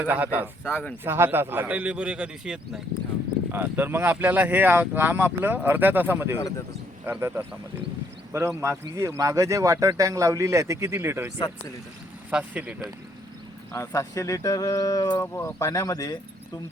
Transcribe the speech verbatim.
सहा तास सहा घंटे सहा तास लागेल. लेबर एका दिवशी येत नाही. हा, तर मग आपल्याला हे काम आपलं अर्ध्या तासामध्ये होईल. अर्ध्या तास अर्ध्या तासामध्ये होईल. बरं, मागची मागं जे वॉटर टँक लावलेली आहे ते किती लिटरची? सातशे लिटर सातशे लिटरची. सातशे लिटर पाण्यामध्ये